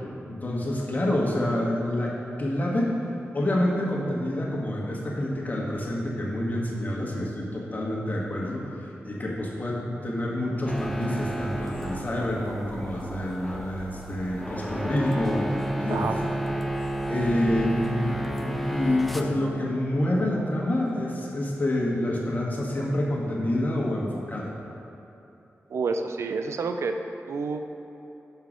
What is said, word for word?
Entonces, claro, o sea, la clave, obviamente contenida como en esta crítica al presente que muy bien señalas y estoy totalmente de acuerdo, y que pues puede tener muchos matices, tanto desde el cyberpunk como desde el este, postmodernismo y demás. Eh, y pues lo que mueve la trama es este, la esperanza siempre contenida o enfocada. Uh, eso sí, eso es algo que tú